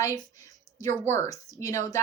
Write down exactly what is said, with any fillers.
life, your worth, you know, that